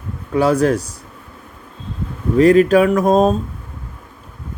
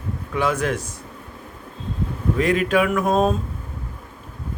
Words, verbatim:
clauses. We returned home